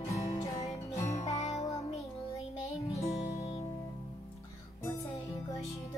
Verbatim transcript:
终于明白我命里没你。我曾遇过许多